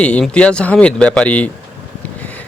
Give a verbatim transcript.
Imtiaz Ahmed Bepari.